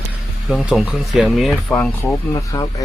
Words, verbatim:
เครื่องส่งเครื่องเสียงมีให้ฟังครบนะครับ